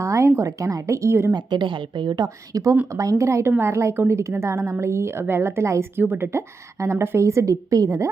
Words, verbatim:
പ്രായം കുറയ്ക്കാനായിട്ട് ഈ ഒരു മെത്തേഡ് ഹെൽപ്പ് ചെയ്യും കേട്ടോ. ഇപ്പം ഭയങ്കരമായിട്ടും വൈറലായിക്കൊണ്ടിരിക്കുന്നതാണ് നമ്മൾ ഈ വെള്ളത്തിൽ ഐസ് ക്യൂബ് ഇട്ടിട്ട് നമ്മുടെ ഫേസ് ഡിപ്പ് ചെയ്യുന്നത്.